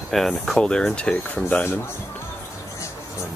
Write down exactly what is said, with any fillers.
and cold air intake from Dynon.